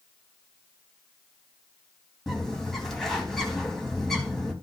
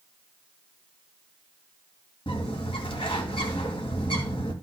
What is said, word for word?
(no speech)